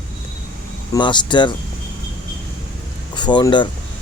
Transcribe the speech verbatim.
master founder